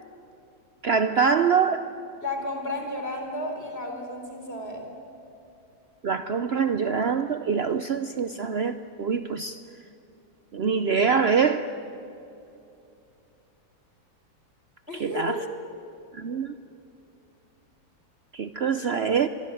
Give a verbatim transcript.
Cantando. La compran llorando y la usan sin saber. La compran llorando y la usan sin saber. Uy, pues, ni idea, a ver. ¿Qué das? ¿Qué cosa es?